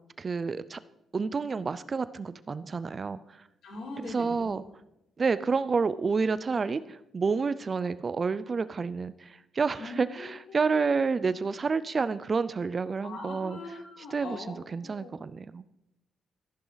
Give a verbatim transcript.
그 차 운동용 마스크 같은 것도 많잖아요. 아 네네네. 그래서 네 그런 걸 오히려 차라리 몸을 드러내고 얼굴을 가리는 뼈를 어. 뼈를 내주고 살을 취하는 그런 전략을 한번 시도해 보심도 아. 괜찮을 것 같네요.